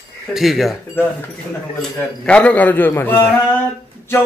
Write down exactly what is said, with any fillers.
ठीक है कर लो कर लो जो मर्जी।